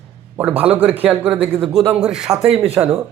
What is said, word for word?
পরে ভালো করে খেয়াল করে দেখি যে গোদাম ঘরের সাথেই মেশানো